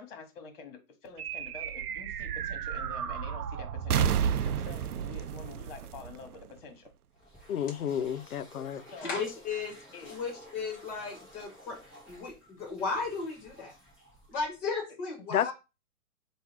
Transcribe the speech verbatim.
sometimes feeling can feelings can develop if you see potential in them and they don't see that potential in themselves. We as women, we like to fall in love with the potential. Mm-hmm. That part. Which is which is like the we, why do we do that? Like seriously, why? That's,